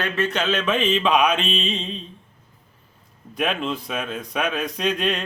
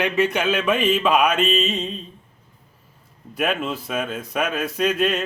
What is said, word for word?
बिकल भई भारी। जनु सर सर सिजे